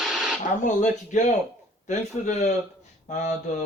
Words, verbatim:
I'm gonna let you go. Thanks for the uh, the